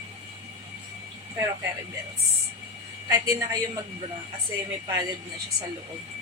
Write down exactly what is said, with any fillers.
Pero carry bells. Kahit din na kayo mag-bra kasi may padded na siya sa loob.